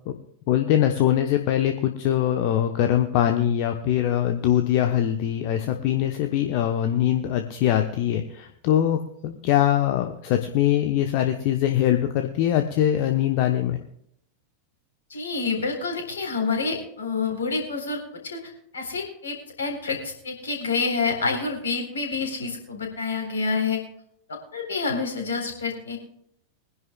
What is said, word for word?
बोलते ना सोने से पहले कुछ अ, गर्म पानी या फिर अ, दूध या हल्दी ऐसा पीने से भी अ, नींद अच्छी आती है। तो क्या सच में ये सारी चीज़ें हेल्प करती है अच्छे अ, नींद आने में? जी, बिल्कुल देखिए हमारे अ, बूढ़े-बुज़ुर्ग कुछ ऐसे टिप्स एंड ट्रिक्स दे के गए हैं, आयुर्वेद में भी इस चीज़ को बताया गया है। डॉक्टर भी हमें सजेस्ट करते हैं